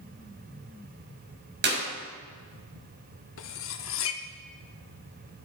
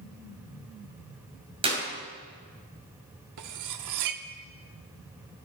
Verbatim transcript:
(no speech)